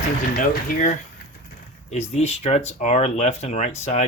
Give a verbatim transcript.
thing to note here is these struts are left and right side